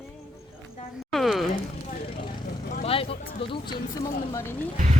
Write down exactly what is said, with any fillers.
음. 말, 어, 너도 혹시 음수 먹는 말이니?